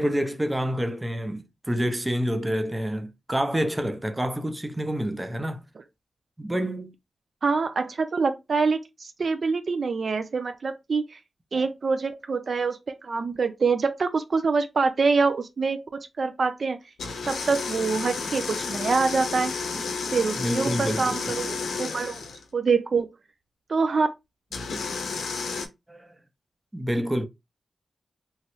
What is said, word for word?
Projects पे काम करते हैं, प्रोजेक्ट्स चेंज होते रहते हैं, काफी अच्छा लगता है, काफी कुछ सीखने को मिलता है ना। बट हाँ, अच्छा तो लगता है लेकिन स्टेबिलिटी नहीं है ऐसे, मतलब कि एक प्रोजेक्ट होता है उस पे काम करते हैं, जब तक उसको समझ पाते हैं या उसमें कुछ कर पाते हैं तब तक वो हटके कुछ नया आ जाता है, फिर उसके बिल्कुल ऊपर काम बिल्कुल। करो, उसको पढ़ो, उसको देखो। तो हाँ। बिल्कुल।